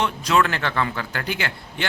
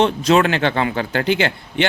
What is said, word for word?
जोड़ने का काम करता है, ठीक है।